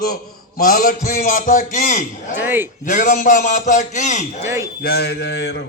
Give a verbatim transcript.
महालक्ष्मी माता की जय, जगदंबा माता की जय जय जय।